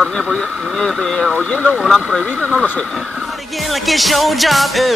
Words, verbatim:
nieve o hielo o lo han prohibido, no lo sé.